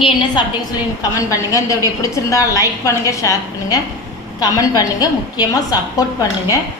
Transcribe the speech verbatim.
நீங்கள் என்ன சாப்பிட்டீங்கன்னு சொல்லி கமெண்ட் பண்ணுங்கள். இந்த வீடியோ பிடிச்சிருந்தா லைக் பண்ணுங்கள், ஷேர் பண்ணுங்கள், கமெண்ட் பண்ணுங்கள், முக்கியமாக சப்போர்ட் பண்ணுங்கள்.